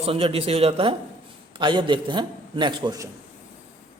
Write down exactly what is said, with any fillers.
Option जो D सही हो जाता है। आइए अब देखते हैं नेक्स्ट क्वेश्चन।